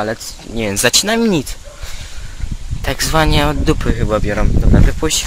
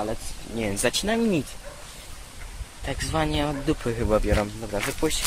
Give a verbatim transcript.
Ale nie wiem, zaczyna mi nic. Tak zwanie od dupy chyba biorą. Dobra, wypuść.